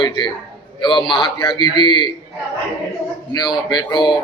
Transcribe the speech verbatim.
એવા મહાત્યાગીજી ને ભેટો